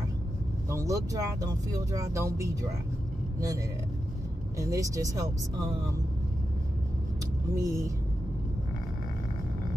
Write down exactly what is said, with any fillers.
Don't look dry, don't feel dry, don't be dry. None of that. And this just helps um me